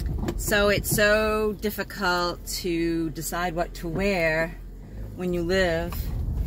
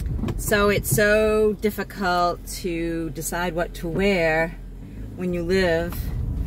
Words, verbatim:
So it's so difficult to decide what to wear when you live